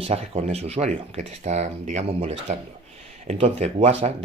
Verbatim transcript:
mensajes con ese usuario que te está, digamos, molestando. Entonces WhatsApp